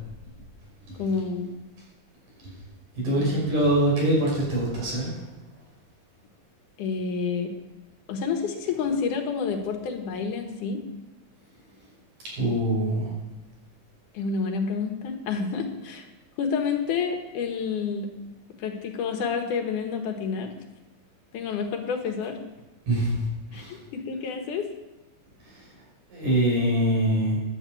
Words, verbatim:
Como... ¿Y tú, por ejemplo, qué deportes te gusta hacer? Eh, o sea, no sé si se considera como deporte el baile en sí. Uh. Es una buena pregunta. Justamente el practico, o sea, ahora estoy aprendiendo a patinar. Tengo el mejor profesor. ¿Y tú qué haces? Eh,